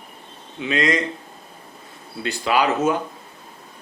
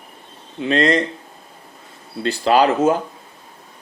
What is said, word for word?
में विस्तार हुआ।